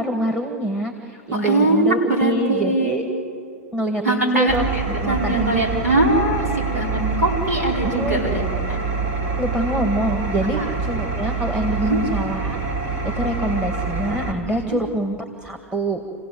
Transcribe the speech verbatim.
warung-warungnya, Oh, enak Indomie-Indomie, berarti. jadi ngelihat Kangen lucu banget toh ya, sambil matanya. ngeliat asik banget. Kopi ada juga Oh, berarti. lupa ngomong. Jadi Apa? curugnya kalau yang di Gunung Mhm. Salak itu rekomendasinya ada curug ngumpet satu.